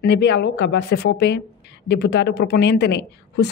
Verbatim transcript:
Nebe aloca basefope, deputado proponente ne